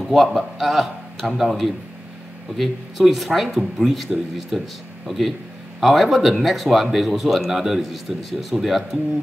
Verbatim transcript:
go up, but ah, come down again. Okay, so it's trying to breach the resistance. Okay, however, the next one, there's also another resistance here. So there are two